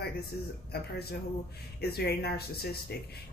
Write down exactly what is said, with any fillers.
Like, this is a person who is very narcissistic.